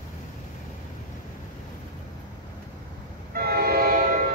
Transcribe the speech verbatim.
(no speech)